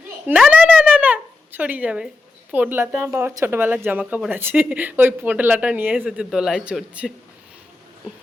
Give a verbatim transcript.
না না না না না ছড়িয়ে যাবে। পোটলাতে আমার বাবার ছোটবেলার জামা কাপড় আছে, ওই পোটলাটা নিয়ে এসেছে, দোলায় চড়ছে।